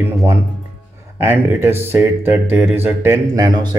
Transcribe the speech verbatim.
in one, and it is said that there is a ten nanosecond